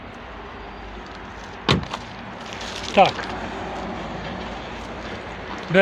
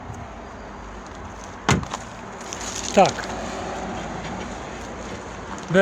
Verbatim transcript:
Так.